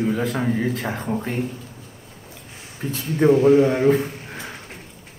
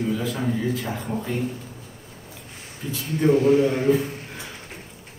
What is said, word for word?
دولاش هم اینجوری چخماقی پیچیده و قول برو